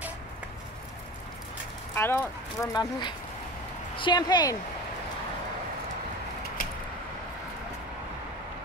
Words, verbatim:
I don't remember. Champagne.